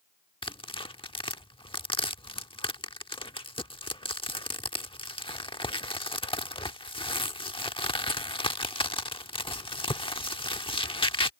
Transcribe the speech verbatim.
(no speech)